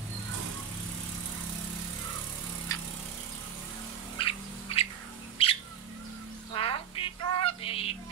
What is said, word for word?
Happy birthday.